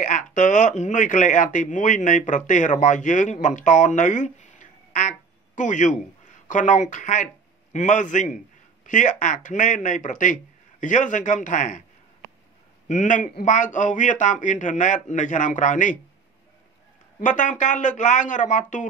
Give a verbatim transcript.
actor nuclear thì mũi này prote rồi bao dương bằng to nữ Akuyu con ông khai merging phía acne này prote dương dân cầm thả nâng bao ở Việt Nam internet nơi cho nam cài ní bắt tam cá lực lang rồi bao tu